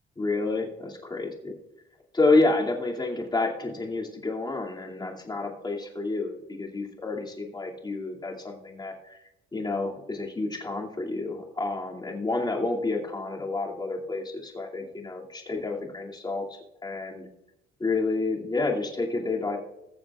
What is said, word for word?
Really? That's crazy. So, yeah, I definitely think if that continues to go on, then that's not a place for you because you've already seemed like you that's something that, you know, is a huge con for you, um, and one that won't be a con at a lot of other places. So I think, you know, just take that with a grain of salt and really, yeah, just take it day by